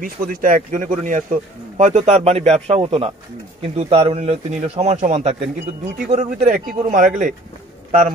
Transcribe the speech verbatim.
বিশ পঁচিশটা একজনে করে নিয়ে আসতো, হয়তো তার মানে ব্যবসা হতো না, কিন্তু তার তিনি সমান সমান থাকতেন। কিন্তু দুইটি গরুর ভিতরে একটি গরু মারা গেলে